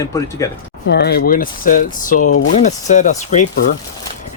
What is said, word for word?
and put it together. All right, we're gonna set, so we're gonna set a scraper